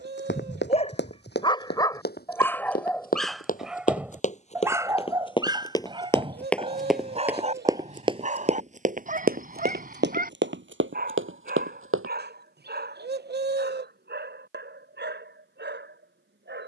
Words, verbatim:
(no speech)